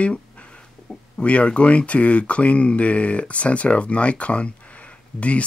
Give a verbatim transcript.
We are going to clean the sensor of Nikon D